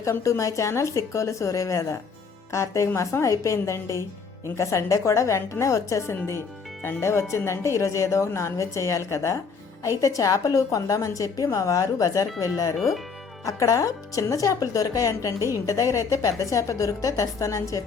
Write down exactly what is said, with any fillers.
Welcome to my channel Sikkolu సూర్యవేద. Karthika మాసం అయిపోయిందండి, ఇంకా సండే కూడా వెంటనే వచ్చేసింది. సండే వచ్చిందంటే ఈరోజు ఏదో ఒక నాన్ వెజ్ చేయాలి కదా. అయితే చేపలు కొందామని చెప్పి మా వారు బజార్కి వెళ్ళారు. అక్కడ చిన్న చేపలు దొరికాయంటండి. ఇంటి దగ్గర అయితే పెద్ద చేప దొరికితే తెస్తానని చెప్పి